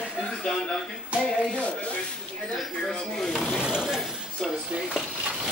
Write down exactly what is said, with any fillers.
This is Don Duncan. Hey, how you doing? Nice to meet you. So to speak.